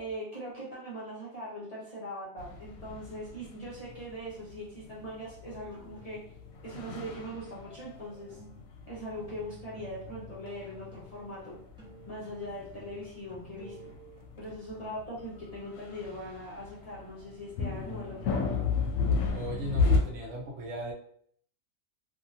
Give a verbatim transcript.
Eh, creo que también van a sacar el tercer Avatar, entonces, y yo sé que de eso sí existen mangas, es algo como que es una serie que me gusta mucho, entonces es algo que buscaría de pronto leer en otro formato, más allá del televisivo que he visto. Pero esa es otra adaptación que tengo entendido van a, a sacar, no sé si este año o el otro año. Oye, no, no tenía tampoco idea de